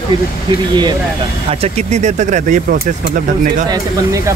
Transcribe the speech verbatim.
फिर फिर ये रहता है। अच्छा, कितनी देर तक रहता है ये प्रोसेस, मतलब ढकने का? ऐसे बनने का